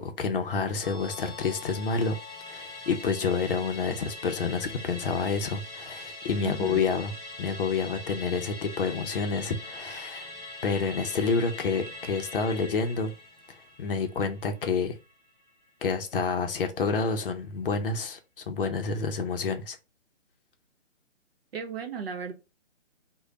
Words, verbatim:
o que enojarse o estar triste es malo. Y pues yo era una de esas personas que pensaba eso y me agobiaba, me agobiaba tener ese tipo de emociones. Pero en este libro que, que he estado leyendo me di cuenta que, que hasta cierto grado son buenas, son buenas esas emociones. Qué bueno, la verdad.